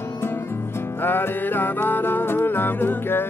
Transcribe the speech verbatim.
La di da ba da la bouquet.